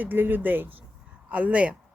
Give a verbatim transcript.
для людей. Але